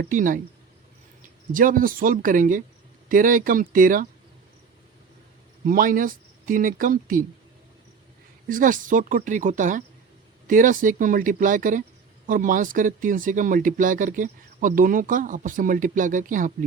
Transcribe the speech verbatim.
Thirty nine. जब आप इसे सॉल्व करेंगे तेरह एकम तेरह माइनस तीन एकम तीन, इसका शॉर्टकट ट्रिक होता है तेरह से एक में मल्टीप्लाई करें और माइनस करें तीन से एक में मल्टीप्लाई करके और दोनों का आपस में मल्टीप्लाई करके यहाँ पर